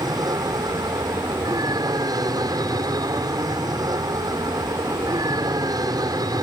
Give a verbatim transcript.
(no speech)